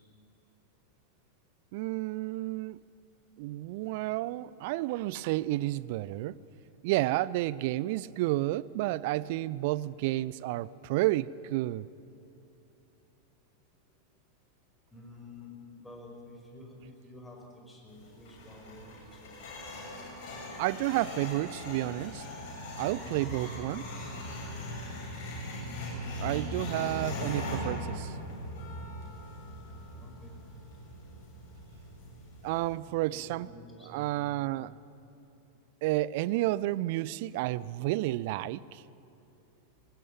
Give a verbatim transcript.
Mm, well, I wouldn't say it is better. Yeah, the game is good, but I think both games are pretty good. I don't have favorites, to be honest. I'll play both one. I do have any preferences. Um, for example, uh, uh, any other music I really like.